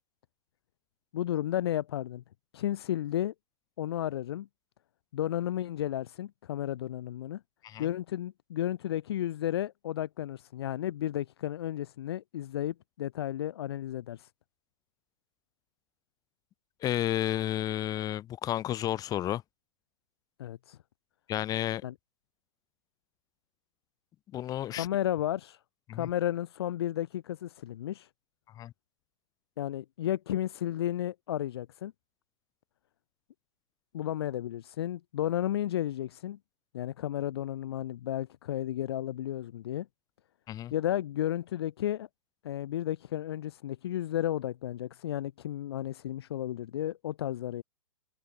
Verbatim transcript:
Bu durumda ne yapardın? Kim sildi? Onu ararım. Donanımı incelersin. Kamera donanımını. Hı hı. Görüntü, görüntüdeki yüzlere odaklanırsın. Yani bir dakikanın öncesinde izleyip detaylı analiz edersin. Ee, bu kanka zor soru. Evet. Yani Yani bunu şu... kamera var. Hı hı. Kameranın son bir dakikası silinmiş. Hı hı. Yani ya kimin sildiğini arayacaksın. Bulamayabilirsin. Donanımı inceleyeceksin. Yani kamera donanımı hani belki kaydı geri alabiliyoruz mu diye. Hı hı. Ya da görüntüdeki e, bir dakikanın öncesindeki yüzlere odaklanacaksın. Yani kim hani silmiş olabilir diye o tarz arayı.